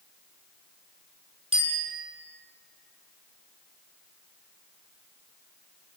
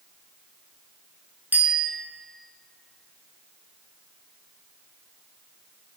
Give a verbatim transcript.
(no speech)